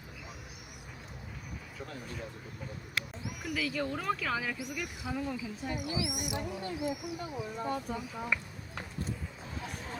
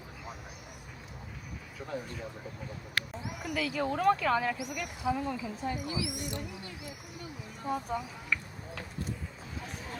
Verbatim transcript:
근데 이게 오르막길 아니라 계속 이렇게 가는 건 괜찮을 것 같아. 이미 우리가 힘들게 큰다고 올라가. 맞아.